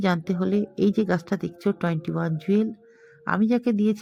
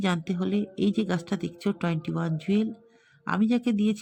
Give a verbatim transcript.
জানতে হলে এই যে গাছটা দেখছো টোয়েন্টি ওয়ান জুয়েল, আমি যাকে দিয়েছি